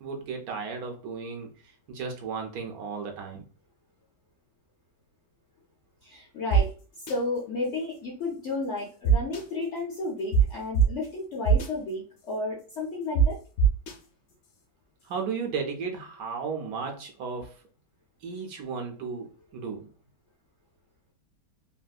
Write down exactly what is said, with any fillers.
would get tired of doing just one thing all the time. Right. So maybe you could do like running three times a week and lifting twice a week or something like that. How do you dedicate how much of each one to do?